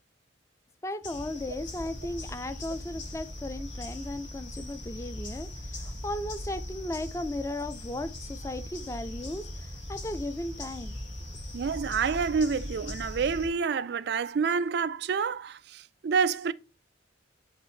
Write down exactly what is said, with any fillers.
Despite all this, I think ads also reflect current trends and consumer behavior, almost acting like a mirror of what society values at a given time. Yes, I agree with you. In a way, we advertisement capture the spirit